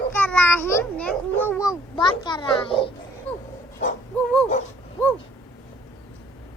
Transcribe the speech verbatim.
कर रहा है देख वो वो बात कर रहा है।